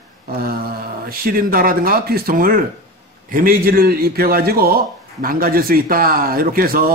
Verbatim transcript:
어, 시린다라든가 피스통을 데미지를 입혀가지고 망가질 수 있다. 이렇게 해서